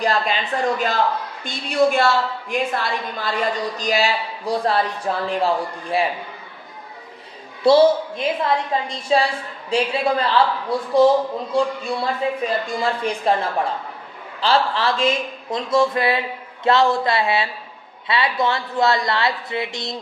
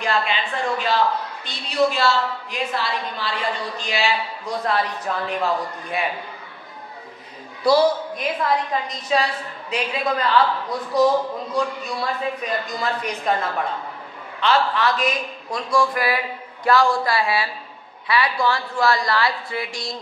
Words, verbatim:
या कैंसर हो गया, टीबी हो गया, ये सारी बीमारियां जो होती है वो सारी जानलेवा होती है। तो ये सारी कंडीशंस देखने को मैं अब उसको उनको ट्यूमर से ट्यूमर फेस करना पड़ा। अब आगे उनको फिर क्या होता है, had gone through a life threatening